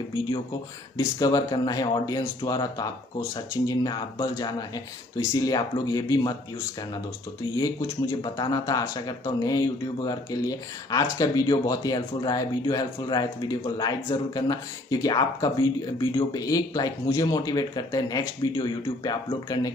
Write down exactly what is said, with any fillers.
Video को discover करना है ऑडियंस द्वारा तो आपको सर्च इंजन में अव्वल जाना है, तो इसीलिए आप लोग ये भी मत यूज़ करना दोस्तों। तो ये कुछ मुझे बताना था। आशा करता हूँ नए यूट्यूबर के लिए आज का वीडियो बहुत ही हेल्पफुल रहा है। वीडियो हेल्पफुल रहा है तो वीडियो को लाइक ज़रूर करना, क्योंकि आपका वीडियो वीडियो पे एक लाइक मुझे मोटिवेट करता है नेक्स्ट वीडियो यूट्यूब पे अपलोड करने